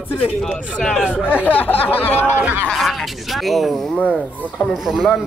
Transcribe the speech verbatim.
Oh man, we're coming from London.